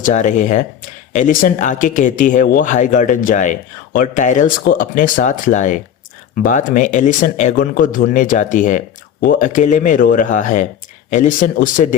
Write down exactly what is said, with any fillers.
जा रहे हैं। एलिसन आके कहती है वो हाईगार्डन जाए और टायरल्स को अपने साथ लाए। बाद में एलिसन एगोन को ढूंढने जाती है। वो अकेले में रो रहा है। एलिसन उससे